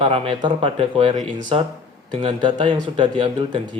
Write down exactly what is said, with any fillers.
parameter pada query insert dengan data yang sudah diambil dan di